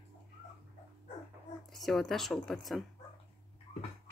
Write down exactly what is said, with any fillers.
Все, отошел пацан.